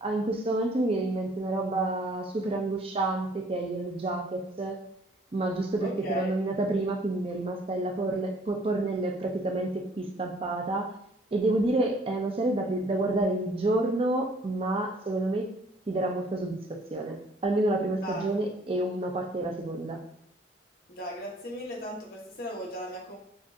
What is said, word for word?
Ah, in questo momento mi viene in mente una roba super angosciante che è il Yellow Jacket, ma giusto perché Ok, te l'ho nominata prima, quindi mi è rimasta la Porle- Po- Pornell praticamente qui stampata. E devo dire, è una serie da, da guardare di giorno, ma secondo me ti darà molta soddisfazione. Almeno la prima dai, stagione e una parte della seconda. dai, grazie mille tanto per stasera avevo già la mia